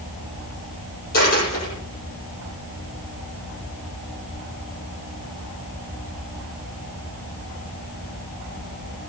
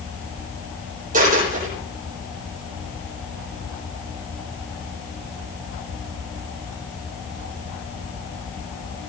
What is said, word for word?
(no speech)